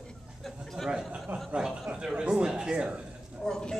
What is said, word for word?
Right, right. Who would care? Or